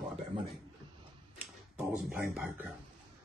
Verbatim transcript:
quite a bit of money. But I wasn't playing poker.